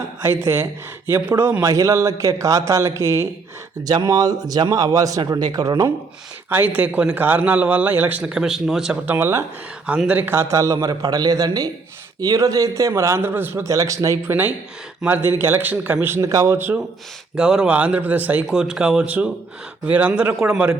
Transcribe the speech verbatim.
అయితే ఎప్పుడో మహిళలకే ఖాతాలకి జమ జమ అవ్వాల్సినటువంటి యొక్క రుణం అయితే కొన్ని కారణాల వల్ల ఎలక్షన్ కమిషన్ నో చెప్పడం వల్ల అందరి ఖాతాల్లో మరి పడలేదండి. ఈరోజు అయితే మరి ఆంధ్రప్రదేశ్ ప్రభుత్వం ఎలక్షన్ అయిపోయినాయి. మరి దీనికి ఎలక్షన్ కమిషన్ కావచ్చు, గౌరవ ఆంధ్రప్రదేశ్ హైకోర్టు కావచ్చు, వీరందరూ కూడా మరి